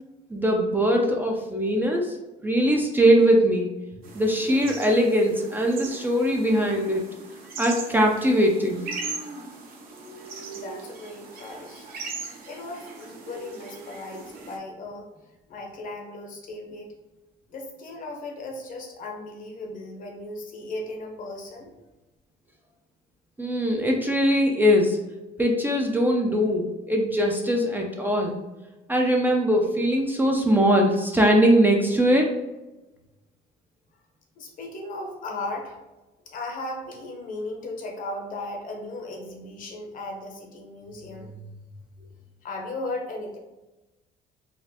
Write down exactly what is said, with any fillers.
The birth of Venus really stayed with me. The sheer elegance and the story behind it are captivating. That's a great choice. It was equally mesmerized by uh, Michelangelo's David. The scale of it is just unbelievable when you see it in a person. Hmm, it really is. Pictures don't do it justice at all. I remember feeling so small standing next to it. Speaking of art, I have been meaning to check out that a new exhibition at the City Museum. Have you heard anything?